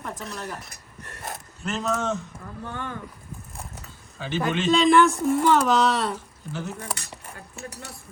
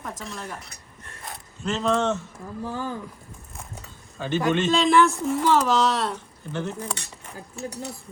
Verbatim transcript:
பச்சை மிளகா நீமா ஆமா அடிபொலி கட்லனா சும்மாவா என்னது கட்லனா